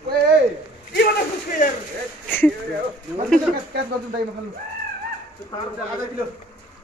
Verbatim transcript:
Wey, iwan aku sekalian. Masuk kat kat baju dah ini malu. Setar ada kilo.